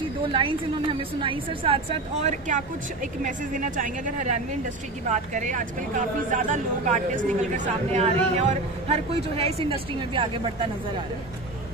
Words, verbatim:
दो लाइंस इन्होंने हमें सुनाई सर, साथ साथ और क्या कुछ एक मैसेज देना चाहेंगे अगर हरियाणवी इंडस्ट्री की बात करें? आजकल काफी ज्यादा लोग आर्टिस्ट निकल कर सामने आ रहे हैं और हर कोई जो है इस इंडस्ट्री में भी आगे बढ़ता नजर आ रहा है।